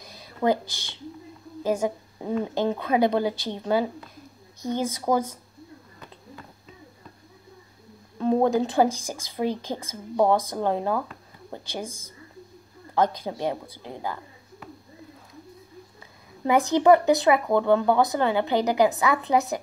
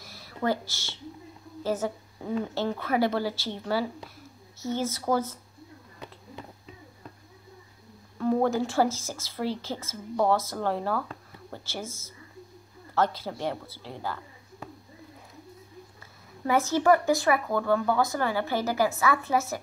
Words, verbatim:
which is an incredible achievement. He has scored more than twenty-six free kicks for Barcelona, which is, I couldn't be able to do that. Messi broke this record when Barcelona played against Athletic